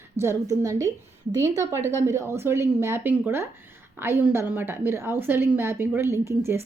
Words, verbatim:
జరుగుతుందండి. దీంతో పాటుగా మీరు హౌస్ హోల్డింగ్ మ్యాపింగ్ కూడా అయి ఉండాలన్నమాట. మీరు హౌస్ హోల్డింగ్ మ్యాపింగ్ కూడా లింకింగ్ చేస్తారు.